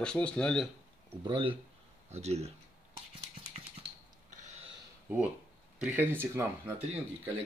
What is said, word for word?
Прошло, сняли, убрали, одели. Вот. Приходите к нам на тренинги, коллеги.